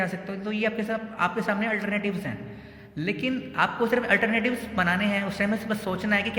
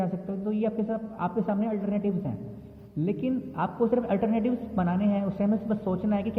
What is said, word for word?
जा सकते हो। तो ये आपके साथ आपके सामने अल्टरनेटिव्स हैं, लेकिन आपको सिर्फ अल्टरनेटिव्स बनाने हैं, उस टाइम में बस सोचना है कि